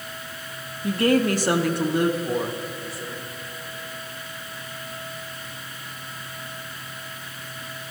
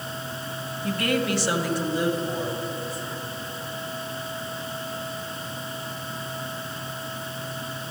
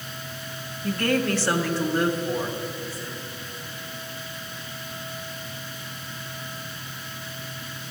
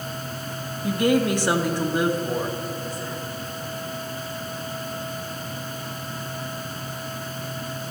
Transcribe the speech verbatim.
You gave me something to live for.